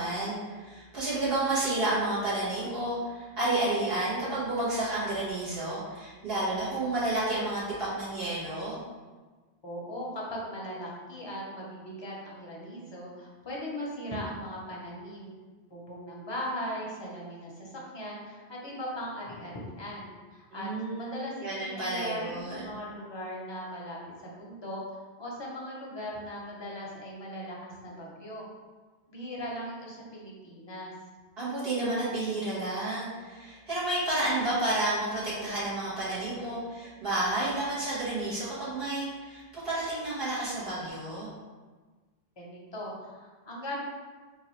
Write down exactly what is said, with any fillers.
Posible bang masira ang mga pananim o ari-arian kapag bumagsak ang granizo? Lalo na kung malalaki ang mga tipak ng yelo? Oo, kapag malalaki at mabibigat ang granizo, pwedeng masira ang mga pananim, bubong ng bahay, salamin ng sasakyan, at iba pang ari-arian. At Hmm, madalas itong ganun pala nangyayari sa yun. mga lugar na malapit sa bundok o sa mga lugar na madalas ay malalakas na bagyo. Bihira lang ito sa Pilipinas. Ah, buti naman at bihira lang. Pero may paraan ba para maprotektahan ang mga pananim o bahay laban sa granizo kapag may paparating na malakas na bagyo? Ganito, ang gamit